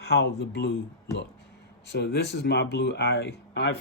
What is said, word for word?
how the blue look. So this is my blue eye iPhone.